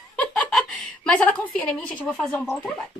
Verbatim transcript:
Mas ela confia em mim, gente, eu vou fazer um bom trabalho.